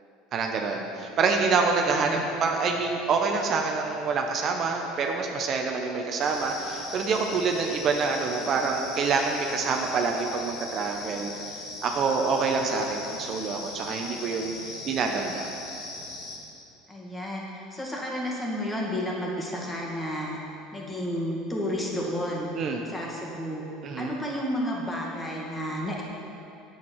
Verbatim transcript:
Parang gano'n. Parang hindi na ako naghahanap parang I mean, okey lang sa'kin ang walang kasama, pero mas masaya naman yung may kasama. Pero di ako tulad ng iba na ano, na parang kailangan may kasama palagi 'pag magta-travel. Ako, okey lang sa'kin kung solo ako, tsaka hindi ko yun dinadamdam. Ayan. So sa karanasan mo yon bilang mag-isa ka na naging tourist doon Hmm, sa Cebu, ano mhm. pa yung mga bagay na na